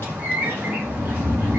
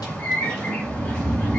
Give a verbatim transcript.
(no speech)